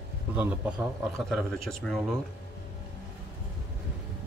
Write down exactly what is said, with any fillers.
Buradan da baxaq, arxa tərəfə də keçmək olur.